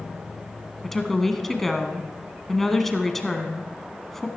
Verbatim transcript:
It took a week to go, another to return,